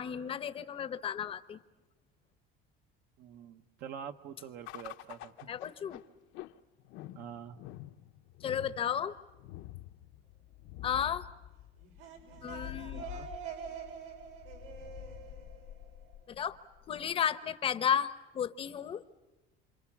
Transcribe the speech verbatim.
हिम्मत देती तो मैं बताना पाती। चलो आप पूछो मेरे को अच्छा सा। मैं पूछूं? हाँ चलो बताओ। आ बताओ, खुली रात में पैदा होती हूँ,